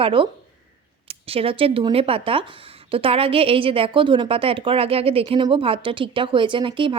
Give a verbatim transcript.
পারো, সেটা হচ্ছে ধনে পাতা। তো তার আগে এই যে দেখো ধনে পাতা অ্যাড করার আগে আগে দেখে নেবো ভাতটা ঠিকঠাক হয়েছে নাকি।